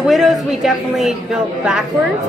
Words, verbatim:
Widows, we definitely built backwards.